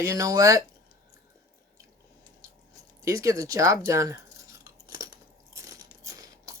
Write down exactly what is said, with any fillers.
You know what? These get the job done.